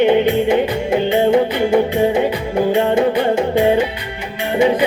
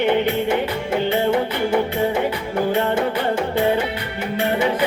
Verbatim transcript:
ಎಲ್ಲವೂ ಸಿಗುತ್ತದೆ ನೂರಾರು ಭಕ್ತರು ನಿಮ್ಮ